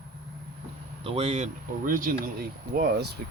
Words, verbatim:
the way it originally was,